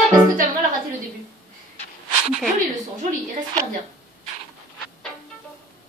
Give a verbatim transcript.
Parce que ta maman l'a raté le début. Okay. Jolie leçon, jolie, et respire bien.